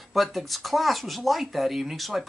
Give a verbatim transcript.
But the class was light that evening, so I